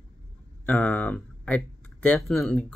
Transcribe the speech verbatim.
Um, I definitely